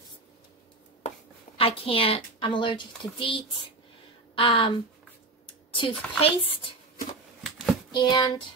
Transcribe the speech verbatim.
I can't, I'm allergic to DEET, um, toothpaste, and